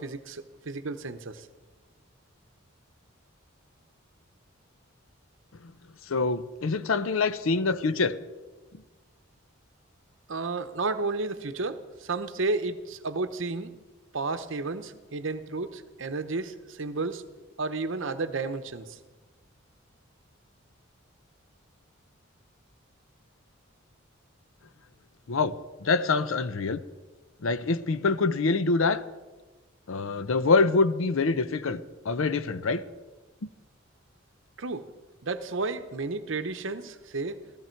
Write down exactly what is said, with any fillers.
physics physical senses. So, is it something like seeing the future? Uh, not only the future, some say it's about seeing past events, hidden truths, energies, symbols, or even other dimensions. Wow, that sounds unreal. Like, if people could really do that, uh, the world would be very difficult or very different, right? True. That's why many traditions say